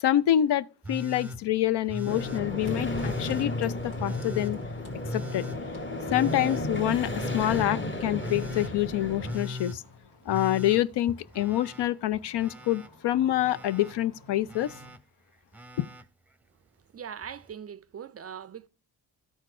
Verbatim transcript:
something that feel like real and emotional, we might actually trust the faster than accepted. Sometimes one small act can fix a huge emotional shifts. Uh, do you think emotional connections could from uh, a different spices? Yeah, I think it could. Uh,